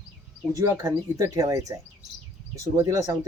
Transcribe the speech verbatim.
उजव्या खांदी इथं ठेवायचं आहे. सुरुवातीला सांगतो